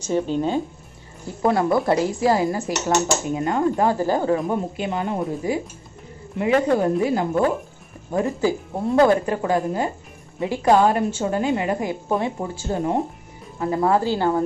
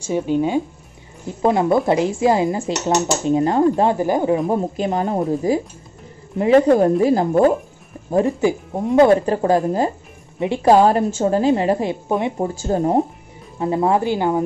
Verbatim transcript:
அப்படின்னு இப்போ நம்ம கடைசியாக என்ன சேர்க்கலாம் பார்த்தீங்கன்னா, இதான் அதில் ஒரு ரொம்ப முக்கியமான ஒரு இது. மிளகு வந்து நம்ம வறுத்து ரொம்ப வறுத்துடக்கூடாதுங்க. வெடிக்க ஆரம்பித்த உடனே மிளகை எப்போவுமே பொடிச்சிடணும். அந்த மாதிரி நான் வந்து